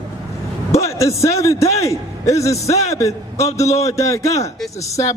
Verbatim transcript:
But the seventh day is the Sabbath of the Lord thy God. It's the Sabbath.